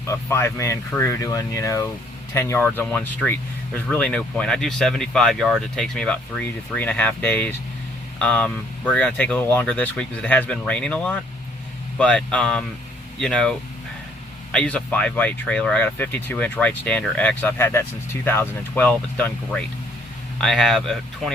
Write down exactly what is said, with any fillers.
a five-man crew doing, you know, ten yards on one street. There's really no point. I do seventy-five yards. It takes me about three to three and a half days. Um, we're going to take a little longer this week because it has been raining a lot. But, um, you know, I use a five by eight trailer. I got a fifty-two inch Wright Stander X. I've had that since two thousand twelve. It's done great. I have a twenty